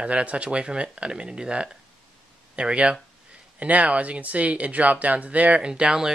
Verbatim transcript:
Is that a touch away from it? I didn't mean to do that. There we go. And now, as you can see, it dropped down to there and downloaded